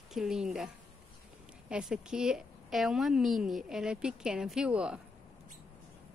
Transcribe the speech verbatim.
Que linda. Essa aqui é uma mini, ela é pequena, viu, ó?